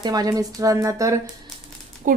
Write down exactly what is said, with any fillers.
माझ्या मिस्टरांना तर